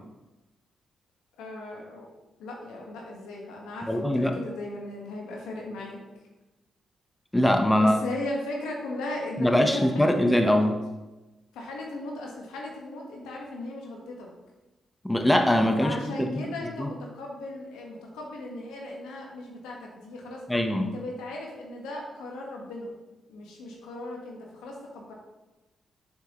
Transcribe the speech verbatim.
آآ لأ، ي لأ إزاي؟ لأ أنا عارفة والله لأ. ومتأكدة دايمًا إن هيبقى فارق معاك. لأ بس ما هي الفكرة كلّها ما إنّك أنت بقاش في حالة الفرق زي الأول. الموت في حالة الموت أصل في حالة الموت أنت عارف إن هي مش غلطتك. ب لأ ما كانش فعشان كده أنت أصلًا. متقبّل آآ متقبّل إن هي لإنّها مش بتاعتك دي خلاص أنت أيوه. بقيت عارف إن ده قرار ربنا، مش مش قرارك أنت، فخلاص تقبّلته.